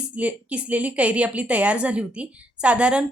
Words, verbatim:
किसले किसलेली कैरी आपली तयार झाली होती. साधारण